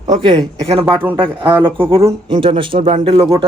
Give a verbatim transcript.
ওকে, এখানে বাটনটা লক্ষ্য করুন, ইন্টারন্যাশনাল ব্র্যান্ডের লোগোটা